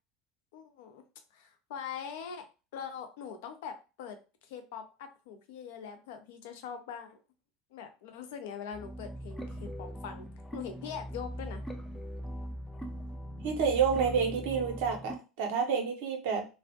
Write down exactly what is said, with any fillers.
อืมไว้เราหนูต้องแบบเปิดเคป๊อปอัดหูพี่เยอะๆแล้วเผื่อพี่จะชอบบ้างแบบรู้สึกไงเวลาหนูเปิดเพลงเคป๊อปฟังหนูเห็นพี่แอบโยกด้วยนะพี่จะโยกในเพลงที่พี่รู้จักอะแต่ถ้าเพลงที่พี่แบบ